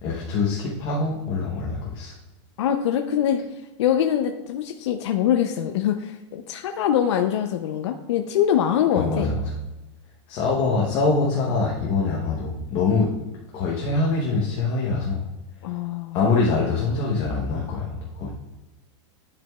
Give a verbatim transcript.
에프 투 스킵하고 올라온 걸로 알고 있어. 아 그래? 근데 여기는 근데 솔직히 잘 모르겠어. 차가 너무 안 좋아서 그런가? 그냥 팀도 망한 것 어, 같아. 맞아 맞아. 사우버가 사우버 차가 이번에 아마도 너무 거의 최하위 중에서 최하위라서 아... 아무리 잘해도 성적이 잘 안 나올 거야.